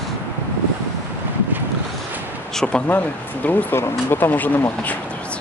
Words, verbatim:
Що, погнали? В другу сторону? Бо там уже не можна.